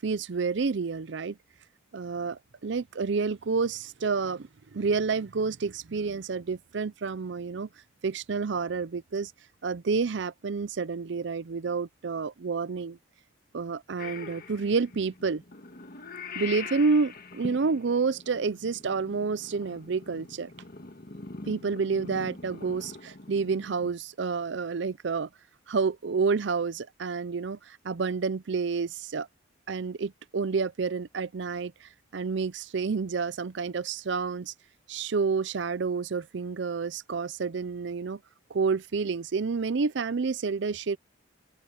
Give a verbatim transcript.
feels very real, right? Uh, like real ghost, uh, real life ghost experience are different from uh, you know fictional horror because uh, they happen suddenly, right, without uh, warning, uh, and uh, to real people. Belief in you know ghost exist almost in every culture. People believe that a ghost live in house, uh, uh, like a how old house and you know abandoned place, uh, and it only appear in, at night and make strange uh, some kind of sounds, show shadows or fingers, cause sudden you know cold feelings. In many families elders share